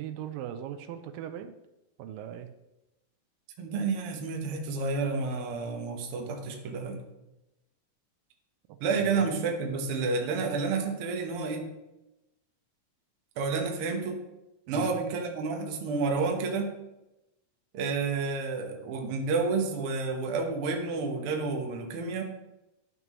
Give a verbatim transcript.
في دور ضابط شرطة كده باين ولا ايه؟ صدقني يعني سمعت حتة صغيرة ما ما استوضحتش كل حاجة. لا يا جدع اوكي. مش فاكر، بس اللي اللي انا اللي انا خدت بالي ان هو ايه، او اللي انا فهمته ان هو امم. بيتكلم عن واحد اسمه مروان كده. آه ومتجوز و- وأب- وابنه جاله لوكيميا.